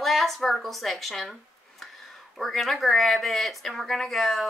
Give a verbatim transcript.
Last vertical section, we're going to grab it and we're going to go